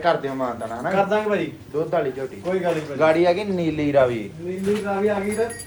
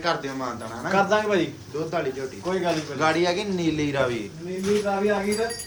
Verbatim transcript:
ਕਰ ਦਿਓ ਮਾਨਤਾਣਾ ਹਨਾ ਕਰ ਦਾਂਗੇ ਭਾਜੀ ਦੁੱਧ ਵਾਲੀ ਝੋਟੀ ਕੋਈ ਗੱਲ ਨਹੀਂ ਗਾੜੀ ਆ ਗਈ ਨੀਲੀ ਰਾਵੀ ਨੀਲੀ ਰਾਵੀ ਆ ਗਈ ਤੇ